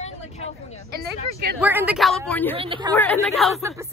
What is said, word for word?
In like California. And they forget we're in the California. We're in the California.